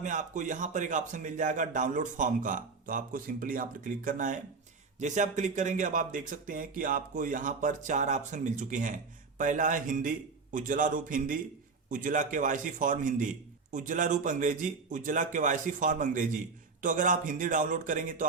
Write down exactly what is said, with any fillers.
में आपको यहाँ पर एक ऑप्शन मिल जाएगा डाउनलोड फॉर्म का। तो आपको सिंपली यहाँ पर क्लिक करना है। जैसे आप क्लिक करेंगे अब आप देख सकते हैं कि आपको यहाँ पर चार ऑप्शन मिल चुके हैं। पहला है हिंदी, उज्ज्वला रूप हिंदी, उज्ज्वला केवाईसी फॉर्म हिंदी, उज्ज्वला रूप अंग्रेजी, उज्ज्वला केवाईसी फॉर्म अंग्रेजी। तो अगर आप हिंदी डाउनलोड करेंगे तो